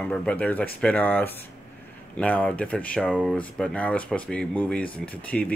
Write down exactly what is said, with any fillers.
But there's like spin-offs now of different shows, but now it's supposed to be movies into T V.